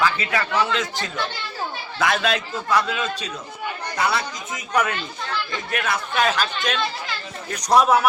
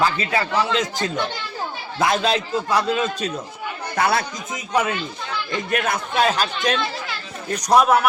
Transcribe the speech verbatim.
পাখিটা কংগ্রেস ছিল, দায় দায়িত্ব তাদেরও ছিল, তারা কিছুই করেনি। এই যে রাস্তায় হাঁটছেন এসব আমার